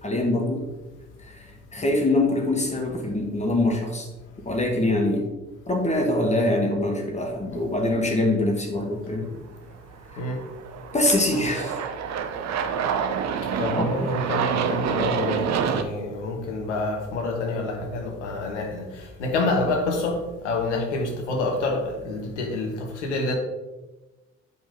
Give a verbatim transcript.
حاليا برضه خايف ان ممكن يكون السبب في ان ادمر شخص، ولكن يعني ربنا يتولاه، يعني ربنا مش بيضيع حد، وبعدين انا مش جامد بنفسي برضه فاهم. بس يا سيدي ممكن بقى في مرة تانية ولا حاجة نبقى ن- نكمل على بقى القصة أو نحكي باستفاضة أكتر الت- التفاصيل اللي